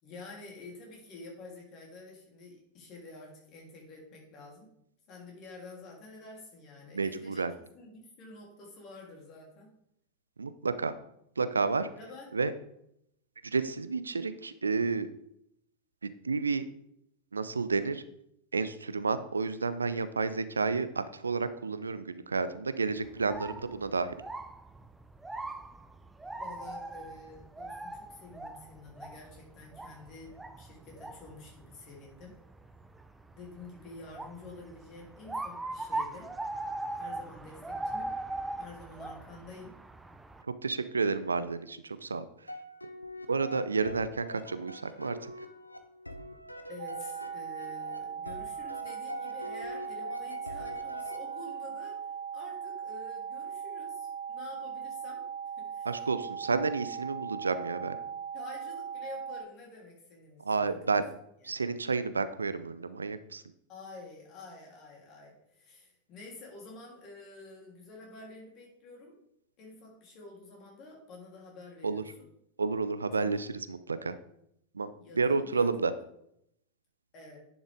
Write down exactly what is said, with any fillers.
Yani e, tabii ki yapay zekayı da şimdi işe de artık entegre etmek lazım. Sen de bir yerden zaten edersin yani. Edilecek Mecburen. kesin bir sürü noktası vardır zaten. Mutlaka, mutlaka var Ya ben ve ücretsiz bir içerik, eee, ciddi bir, nasıl denir, enstrüman. O yüzden ben yapay zekâyı aktif olarak kullanıyorum günlük hayatımda. Gelecek planlarım da buna dâhil. valla e, dostum çok sevindim senin adına. Gerçekten kendi şirket açıyormuş gibi sevindim. Dediğim gibi yardımcı olabileceğim en ufak bir şeyde her zaman destekçiyim. Her zaman arkandayım. Çok teşekkür ederim varlığın için, çok sağ ol. Bu arada yarın erken kalkacağım, uyusak mı artık? Evet, e, görüşürüz. Dediğim gibi eğer elemana ihtiyacın olursa o konuda da artık e, görüşürüz. Ne yapabilirsem. Aşk olsun, senden iyisini mi bulacağım ya ben? Çaycılık bile yaparım. Ne demek senin için? Ay, ben Haklısın yani. senin çayını ben koyarım önüne, manyak mısın? Ay ay ay ay. Neyse o zaman e, güzel haberlerini bekliyorum. En ufak bir şey olduğu zaman da bana da haber Olur. veriyorsun. Olur olur, haberleşiriz mutlaka. Tamam. Bir ara Yatalım oturalım da. yatalım. Evet.